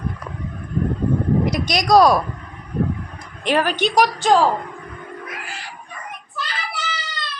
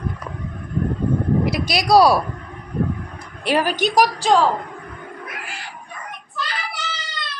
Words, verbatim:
এটা কে গো? এভাবে কি করছো?